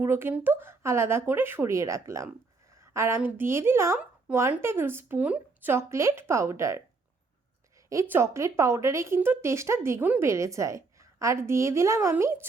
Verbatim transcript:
পুরো কিন্তু আলাদা করে সরিয়ে রাখলাম। আর আমি দিয়ে দিলাম one table spoon chocolate powder. এই চকলেট পাউডারে কিন্তু টেস্টটা দ্বিগুণ বেড়ে যায়। আর দিয়ে দিলাম আমি